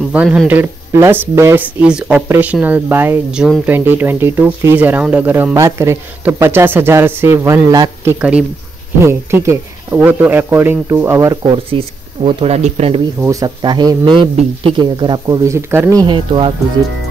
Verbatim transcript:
one hundred plus beds is operational by June twenty twenty two. Fees around अगर हम बात करें तो पचास हज़ार से वन लाख के करीब है, ठीक है। वो तो अकॉर्डिंग टू आवर कोर्सेज वो थोड़ा डिफरेंट भी हो सकता है, मे बी, ठीक है। अगर आपको विजिट करनी है तो आप विजिट